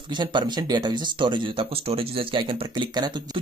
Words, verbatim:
Permission data usage storage usage, आपको storage usage के icon पर क्लिक करना है। तो